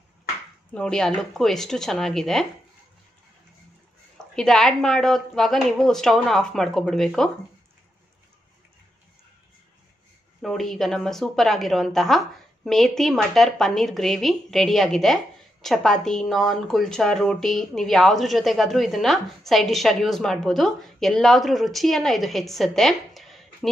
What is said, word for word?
ನೋಡಿ ಆ ಲುಕ್ಕು ಎಷ್ಟು ಚೆನ್ನಾಗಿದೆ. ಇದು ಆ್ಯಡ್ ಮಾಡೋವಾಗ ನೀವು ಸ್ಟವ್ನ ಆಫ್ ಮಾಡ್ಕೊಬಿಡ್ಬೇಕು. ನೋಡಿ ಈಗ ನಮ್ಮ ಸೂಪರ್ ಆಗಿರುವಂತಹ ಮೇಥಿ ಮಟರ್ ಪನ್ನೀರ್ ಗ್ರೇವಿ ರೆಡಿಯಾಗಿದೆ. ಚಪಾತಿ, ನಾನ್, ಕುಲ್ಚಾ, ರೋಟಿ ನೀವು ಯಾವುದ್ರ ಜೊತೆಗಾದರೂ ಇದನ್ನು ಸೈಡ್ ಡಿಶ್ ಆಗಿ ಯೂಸ್ ಮಾಡ್ಬೋದು. ಎಲ್ಲಾದ್ರೂ ರುಚಿಯನ್ನು ಇದು ಹೆಚ್ಚಿಸುತ್ತೆ.